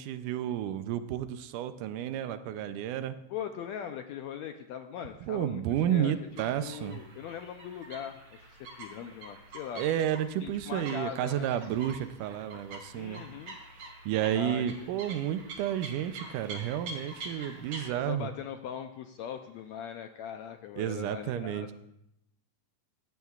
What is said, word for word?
gente viu, viu o pôr do sol também, né? Lá com a galera. Pô, tu lembra aquele rolê que tava... Mano, tava Pô, bonitaço. Dinheiro, eu não lembro o nome do lugar. Se é pirâmide, uma, sei lá. É, era tipo isso aí. Casa, a casa né? da bruxa que falava, um negocinho. Uhum. E aí, Ai. pô, muita gente, cara. Realmente bizarro. Batendo palmo pro sol e tudo mais, né? Caraca. Exatamente. Mano,